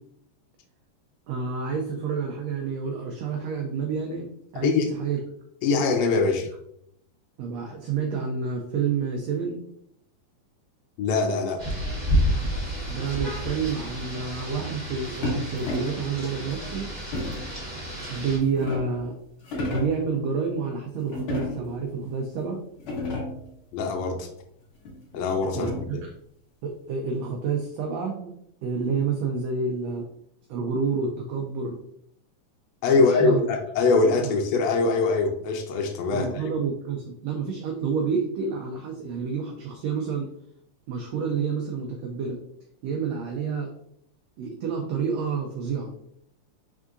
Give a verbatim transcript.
آه عايز تتفرج على حاجة يعني، أقول أرشح لك حاجة أجنبي يعني، أي اي حاجة. اي حاجه اجنبيه يا باشا. طب سمعت عن فيلم سيفن؟ لا لا لا. ده بيتكلم عن واحد في واحد في الولايات المتحدة الأمريكية، بي... بيعمل جرايم على حسب الخطايا السبعة. عارف الخطايا السبعة؟ لا برضه. انا اول مره سمعت عنها. الخطايا السبعة اللي هي مثلا زي ال- الغرور والتكبر ايوه ايوه. والشهوة ايوه والقتل والسرقه، ايوه ايوه ايوه، قشطه قشطه بقى، والغضب ايوه. والكسل. لا مفيش قتل، هو بيقتل على حسب يعني، بيجيب شخصية مثلا مشهورة اللي هي مثلا متكبرة، يعمل عليها، يقتلها بطريقة فظيعة.